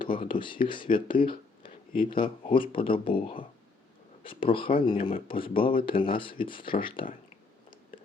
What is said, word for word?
до всіх святих і до Господа Бога з проханнями позбавити нас від страждань.